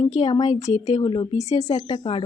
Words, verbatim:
ব্যাংকে আমায় যেতে হলো বিশেষ একটা কারণ।